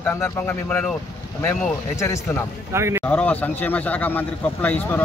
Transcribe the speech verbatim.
సందర్భంగా మిమ్మల్ని మేము హెచ్చరిస్తున్నాం. గౌరవ సంక్షేమ శాఖ మంత్రి కొప్పుల ఈశ్వర్